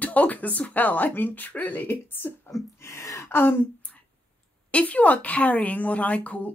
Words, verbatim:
dog as well. I mean, truly, it's, um, um, if you are carrying what I call